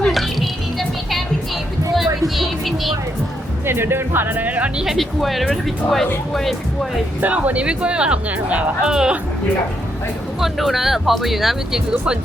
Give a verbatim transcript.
อีพีนี้จะมีแค่พี่จีพี่กล้วยพี่จีพี่จีเนี่ยเดี๋ยวเดินผ่านอะไรอันนี้แค่พี่กล้วยแล้วไม่ใช่พี่กล้วยพี่กล้วยพี่กล้วยสรุปวันนี้พี่กล้วยมาทำงานทำไงวะเออทุกคนดูนะพอมาอยู่หน้าพี่จีคือทุกคน